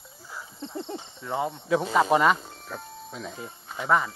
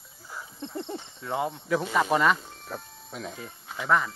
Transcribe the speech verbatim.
ล้อมเดี๋ยวผมกลับก่อนนะไปไหนไปบ้าน